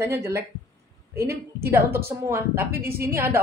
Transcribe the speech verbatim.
jelek. Ini tidak untuk semua, tapi di sini ada